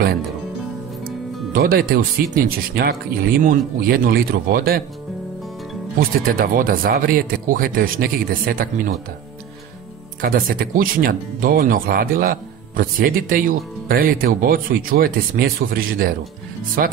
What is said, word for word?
blenderu. Dodajte usitnjen češnjak i limun u jednu litru vode, pustite da voda zavrije te kuhajte još nekih desetak minuta. Kada se tekućinja dovoljno ohladila, procijedite ju, prelijte u bocu i čuvajte smjes u frižideru. Svaki